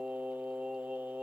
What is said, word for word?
(no speech)